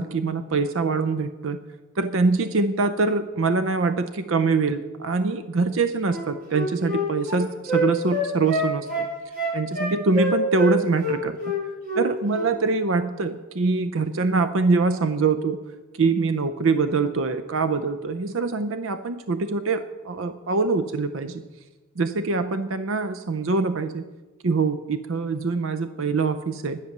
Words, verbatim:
की मला पैसा वाढून भेटतोय, तर त्यांची चिंता तर मला नाही वाटत की कमी होईल आणि घरचे असे नसतात. त्यांच्यासाठी पैसाच सगळं स्व सर्वस्व नसतो. त्यांच्यासाठी तुम्ही पण तेवढंच मॅटर करता. तर मला तरी वाटतं, की घरच्यांना आपण जेव्हा समजवतो, की मी नोकरी बदलतोय, का बदलतोय? हे सर्व सांगताना आपण छोटे-छोटे अ, पावलं उचलले पाहिजे. जसे की आपण त्यांना समजवलं पाहिजे, की हो, इथं जो माझं पहिलं ऑफिस आहे